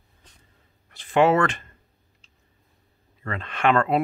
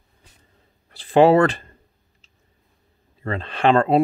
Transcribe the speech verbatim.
forward, you're in hammer on.